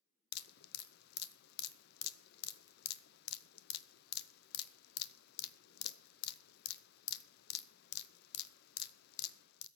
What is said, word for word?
(no speech)